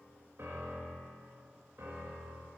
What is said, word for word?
(no speech)